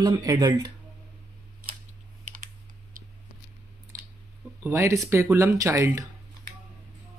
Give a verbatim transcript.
adult. Why speculum child?